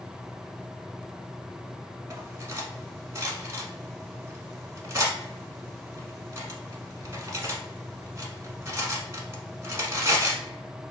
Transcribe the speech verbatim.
(no speech)